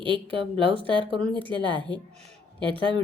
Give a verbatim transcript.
एक ब्लाऊज तयार करून घेतलेला आहे. याचा